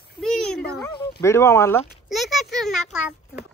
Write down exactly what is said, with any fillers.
बीडी bomb मारला लय खतरनाक वाटतो.